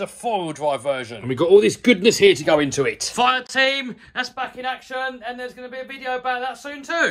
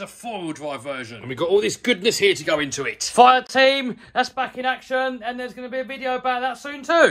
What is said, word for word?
the four-wheel drive version. And we've got all this goodness here to go into it. Fire team, that's back in action, and there's going to be a video about that soon too.